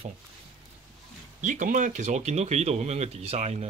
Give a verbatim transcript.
咦，咁咧，其實我見到佢呢度咁樣嘅 design 咧，